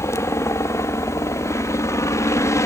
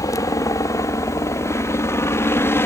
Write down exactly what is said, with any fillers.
(no speech)